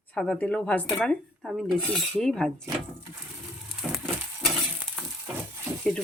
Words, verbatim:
সাদা তেলেও ভাজতে পারে, তো আমি দেশি ঘিয়েই ভাজছি। একটু